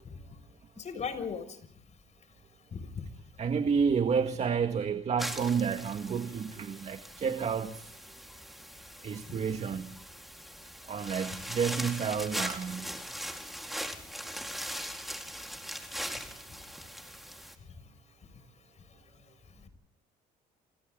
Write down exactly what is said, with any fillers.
Say, do I know what? And maybe a website or a platform that I can go to to like check out inspiration on like dressing styles and